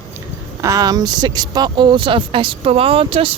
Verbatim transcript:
um, six bottles of Esperados